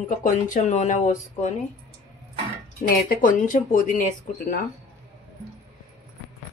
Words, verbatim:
ఇంకా కొంచెం నూనె పోసుకొని నేనైతే కొంచెం పుదీనా వేసుకుంటున్నా.